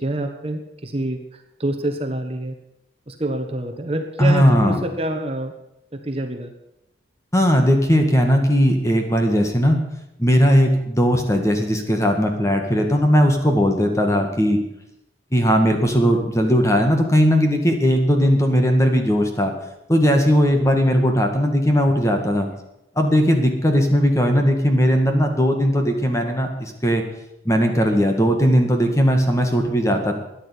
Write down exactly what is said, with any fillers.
क्या है आपने किसी दोस्त से सलाह ली है? उसके बारे में थोड़ा बताएँ। अगर किया है तो फिर उसका हाँ। क्या अ, नतीजा मिला? हाँ, देखिए क्या है ना कि एक बारी जैसे ना मेरा एक दोस्त है जैसे जिसके साथ मैं फ्लैट पे रहता हूँ ना, मैं उसको बोल देता था कि कि हाँ, मेरे को सुबह जल्दी उठाया ना तो कहीं न कहीं देखिए एक दो दिन तो मेरे अंदर भी जोश था। तो जैसे ही वो एक बारी मेरे को उठाता ना देखिए मैं उठ जाता था। अब देखिए दिक्कत इसमें भी क्या हुई ना देखिए मेरे अंदर ना दो दिन तो देखिए मैंने ना इसके मैंने कर लिया। दो तीन दिन तो देखिए मैं समय से उठ भी जाता था।